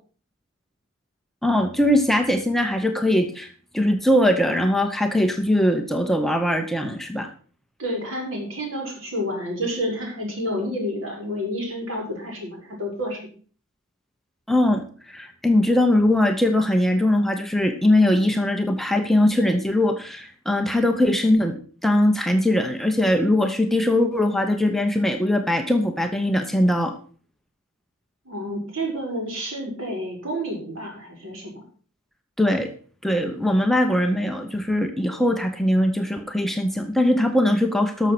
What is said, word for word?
哦，就是霞姐现在还是可以，就是坐着，然后还可以出去走走玩玩这样的是吧？对，他每天都出去玩，就是他还挺有毅力的，因为医生告诉他什么，他都做什么。哦，哎，你知道如果这个很严重的话，就是因为有医生的这个拍片和确诊记录，嗯、他都可以申请当残疾人，而且如果是低收入的话，在这边是每个月白政府白给你两千刀。嗯，这个是得公民吧，还是什么？对对，我们外国人没有，就是以后他肯定就是可以申请，但是他不能是高收入。